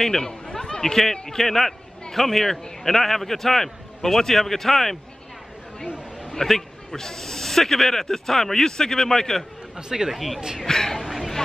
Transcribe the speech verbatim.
Kingdom. You can't you can't not come here and not have a good time. But once you have a good time, I think we're sick of it at this time. Are you sick of it, Micah? I'm sick of the heat.